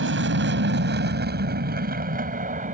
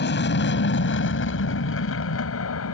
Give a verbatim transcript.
(no speech)